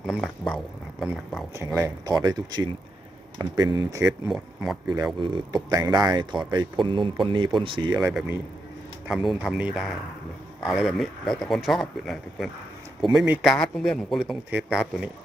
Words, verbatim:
น้ำหนักเบานะครับน้ำหนักเบาแข็งแรงถอดได้ทุกชิ้นมันเป็นเคสหมดมอดอยู่แล้วคือตกแต่งได้ถอดไปพ่นนู่นพ่นนี่พ่นสีอะไรแบบนี้ทำนู่นทำนี่ได้อะไรแบบนี้แล้วแต่คนชอบนะเพื่อนผมไม่มีการ์ดเพื่อนผมก็เลยต้องเทสการ์ดตัวนี้